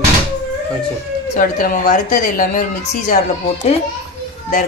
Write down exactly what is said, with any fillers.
so அடுத்து நம்ம வறுத்தது எல்லாமே ஒரு மிக்ஸி ஜாரில் போட்டு